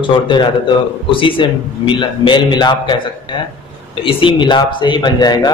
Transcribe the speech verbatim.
छोड़ते रहते तो उसी से मिल, मेल मिलाप कह सकते हैं, तो इसी मिलाप से ही बन जाएगा